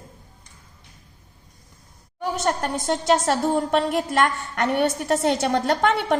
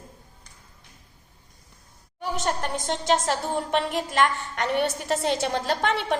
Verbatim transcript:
बघू शकता मी स्वच्छ असा धुवून पण घेतला आणि व्यवस्थित असं ह्याच्यामधलं पाणी पण